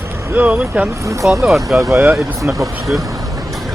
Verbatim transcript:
Bir de onun kendisinin falan da vardı galiba ya, Edison'la kapıştığı.